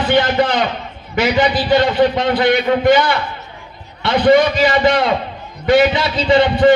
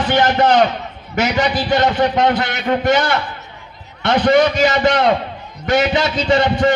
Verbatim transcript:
यादव बेटा की तरफ से पाँच सौ एक रुपया, अशोक यादव बेटा की तरफ से